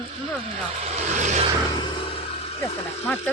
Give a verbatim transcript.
Tidak salah. Mata